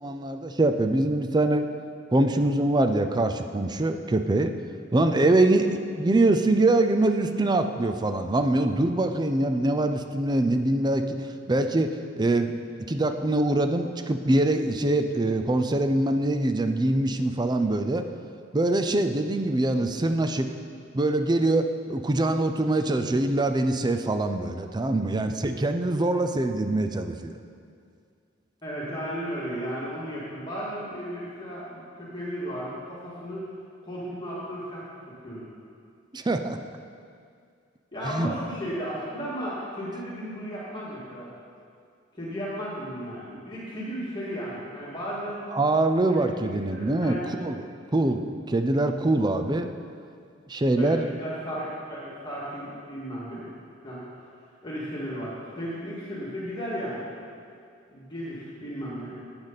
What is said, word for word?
zamanlarda şey yapıyor. Bizim bir tane komşumuzun var diye, karşı komşu köpeği. Lan eve giriyorsun, girer girmez üstüne atlıyor falan. Lan ya dur bakayım ya, ne var üstünde, ne bileyim, belki belki e, iki dakikalığına uğradım, çıkıp bir yere şey e, konsere bilmem neye gireceğim, giyinmişim falan böyle. Böyle şey dediğin gibi yani sırnaşık böyle geliyor, kucağına oturmaya çalışıyor. İlla beni sev falan böyle, tamam mı? Yani kendini zorla sevdirmeye çalışıyor. Evet, aynen öyle. Yani onu yapıyor. Bazı mesela köpeğimiz var. Kafasını koltuğuna attırırken tutuyoruz. Ya bu bir şeydi aslında ama kedide biz bunu yapmaz mesela. Kedi yapmaz bunu yani. Bir de kedi bir şey yani. Yani bazı... Ağırlığı var kedinin değil mi? Evet. Cool. Cool. Kediler cool abi. Şeyler... Kediler sakin, sakin bilmem böyle. Yani öyle şeyler var. Kediler işte gider yani. Gelir bilmem ne.